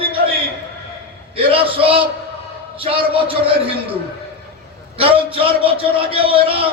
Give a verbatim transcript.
এরা সব চার বছরের হিন্দু, কারণ চার বছর আগেও এরা